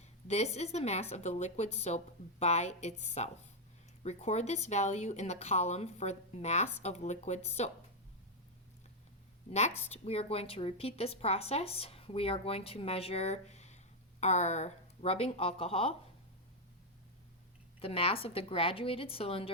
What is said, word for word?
This is the mass of the liquid soap by itself. Record this value in the column for mass of liquid soap. Next, we are going to repeat this process. We are going to measure our rubbing alcohol, the mass of the graduated cylinder